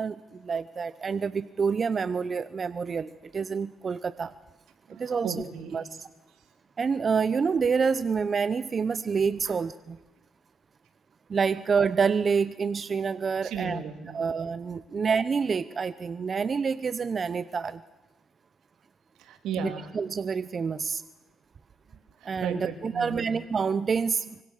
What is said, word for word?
like that. And the Victoria Memorial, Memorial, it is in Kolkata. It is also Okay. famous. And uh, you know, there is m- many famous lakes also, like uh, Dal Lake in Srinagar and Srinagar. uh, Naini Lake, I think. Naini Lake is in Nainital. It is Yeah. also very famous. And Right, right. there are many Um, mountains